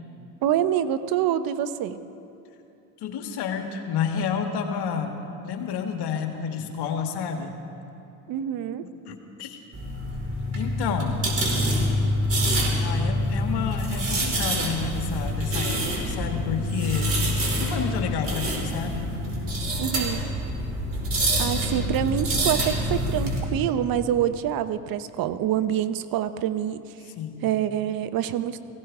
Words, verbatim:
Oi, amigo, tudo e você? Tudo certo. Na real, eu tava lembrando da época de escola, sabe? Uhum. Então, ah, é, é uma. É complicado lembrar dessa, dessa época, sabe? Porque não foi muito legal pra mim, sabe? Assim, pra mim, tipo, até que foi tranquilo, mas eu odiava ir pra escola. O ambiente escolar, pra mim, Sim. é, eu achava muito